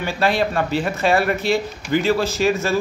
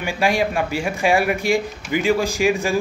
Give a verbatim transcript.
इतना ही, अपना बेहद ख्याल रखिए। वीडियो को शेयर ज़रूर